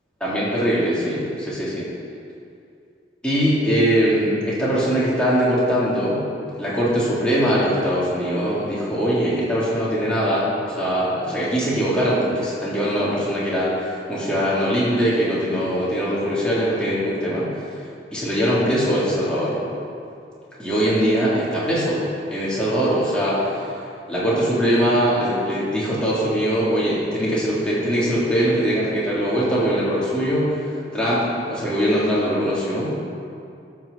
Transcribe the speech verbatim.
También terrible, sí, sí, sí, sí. Y eh, esta persona que estaban deportando, la Corte Suprema de los Estados Unidos dijo, oye, esta persona no tiene nada, o sea, o sea que aquí se equivocaron porque se están llevando a una persona que era un ciudadano libre, que no, ti- no, no tiene orden judiciales, no tiene ningún tema, y se lo llevaron preso a El Salvador. Y hoy en día está preso en El Salvador, o sea, la Corte Suprema le, le dijo a Estados Unidos, oye, tiene que ser usted, tiene que ser usted el que tenga que traerlo de vuelta por el error suyo. Trump, o sea, el gobierno de Trump lo reconoció.